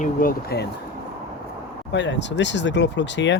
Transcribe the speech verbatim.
New World of Pain. Right then, so this is the glow plugs here.